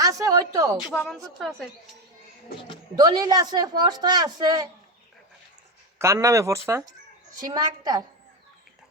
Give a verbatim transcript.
আছে ওই তো প্রমাণপত্র আছে, দলিল আছে, ফর্সা আছে। কার নামে ফর্সা? সীমা আক্তার।